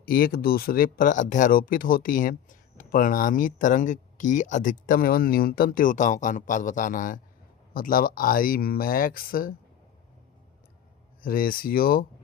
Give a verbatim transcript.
एक दूसरे पर अध्यारोपित होती हैं तो परिणामी तरंग की अधिकतम एवं न्यूनतम तीव्रताओं का अनुपात बताना है। मतलब आई मैक्स रेशियो